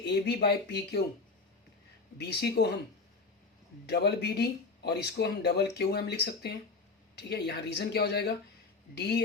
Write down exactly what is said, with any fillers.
A B by P Q, B C को हम double B D और इसको हम डबल क्यू एम लिख सकते हैं। ठीक है, यहाँ रीज़न क्या हो जाएगा, डी